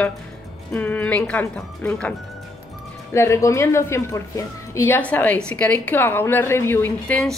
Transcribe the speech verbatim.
Me encanta, me encanta. Les recomiendo cien por cien. Y ya sabéis, si queréis que os haga una review intensa